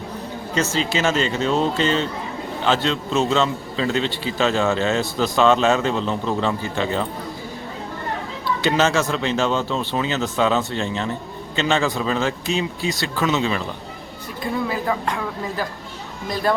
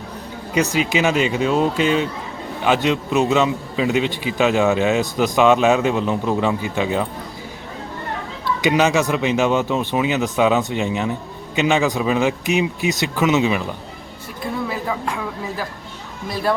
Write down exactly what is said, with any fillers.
ਕਿਸ ਤਰੀਕੇ ਨਾਲ ਦੇਖਦੇ ਹੋ ਕਿ ਅੱਜ ਪ੍ਰੋਗਰਾਮ ਪਿੰਡ ਦੇ ਵਿੱਚ ਕੀਤਾ ਜਾ ਰਿਹਾ, ਇਸ ਦਸਤਾਰ ਲਹਿਰ ਦੇ ਵੱਲੋਂ ਪ੍ਰੋਗਰਾਮ ਕੀਤਾ ਗਿਆ, ਕਿੰਨਾ ਕੁ ਅਸਰ ਪੈਂਦਾ ਵਾ? ਤੋਂ ਸੋਹਣੀਆਂ ਦਸਤਾਰਾਂ ਸਜਾਈਆਂ ਨੇ, ਕਿੰਨਾ ਕੁ ਅਸਰ ਪੈਂਦਾ? ਕੀ ਕੀ ਸਿੱਖਣ ਨੂੰ ਕੀ ਮਿਲਦਾ? ਸਿੱਖਣ ਨੂੰ ਮਿਲਦਾ ਮਿਲਦਾ ਮਿਲਦਾ